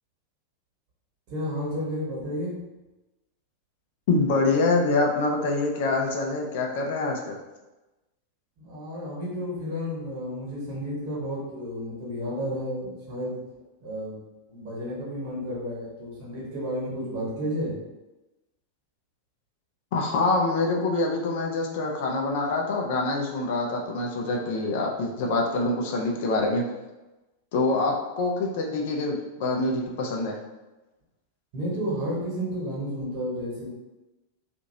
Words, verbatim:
क्या हाल चाल है बताइए। बढ़िया है भैया। अपना बताइए, क्या हाल चाल है, क्या कर रहे हैं आजकल? आ, अभी तो फिलहाल अ, मुझे संगीत का बहुत अ, मतलब याद आ रहा है। शायद अ, बजाने का भी मन कर रहा है, तो संगीत के बारे में कुछ बात किया जाए। हाँ, मेरे को भी। अभी तो मैं जस्ट खाना बना रहा था और गाना ही सुन रहा था, तो मैं सोचा कि आप ही से बात कर लूँ कुछ संगीत के बारे में। तो आपको किस तरीके के म्यूजिक पसंद है? मैं तो हर किस्म का गाना सुनता हूँ, जैसे